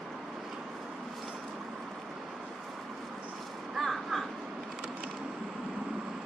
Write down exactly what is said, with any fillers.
(no speech)